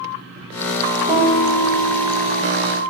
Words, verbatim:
(no speech)